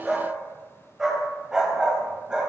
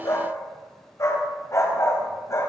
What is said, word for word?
(no speech)